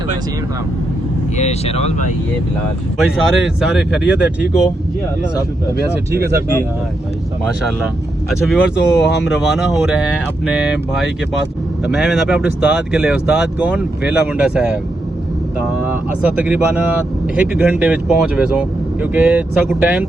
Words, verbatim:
ये शेरवाल भाई, ये बिलाल भाई, सारे सारे खैरियत है? ठीक हो सब? तबीयत से ठीक है सबकी? माशाल्लाह। अच्छा व्यूअर्स, तो हम रवाना हो रहे हैं अपने भाई के पास। तो मैं यहाँ पे अपने उस्ताद के लिए, उस्ताद कौन? वेला मुंडा साहब। तो असा तकरीबन एक घंटे में पहुँच वैसो, क्योंकि सबको टाइम